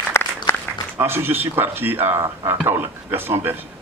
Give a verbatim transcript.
Ensuite, je suis parti à, à Kaolack, Gaston Berger.